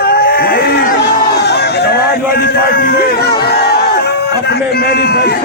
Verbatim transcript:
वही समाजवादी पार्टी ने अपने मैनिफेस्टो